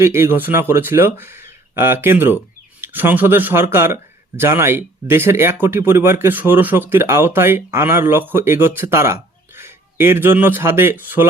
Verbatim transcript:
এই ঘোষণা করেছিল কেন্দ্র। সংসদের সরকার জানায় দেশের এক কোটি পরিবারকে সৌরশক্তির আওতায় আনার লক্ষ্য এগোচ্ছে তারা। এর জন্য ছাদে সোলার